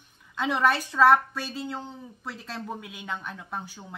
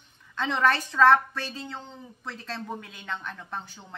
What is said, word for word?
ano, rice wrap, pwede nyong, pwede kayong bumili ng ano, pang siomai.